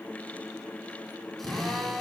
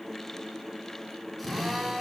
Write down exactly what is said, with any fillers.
(no speech)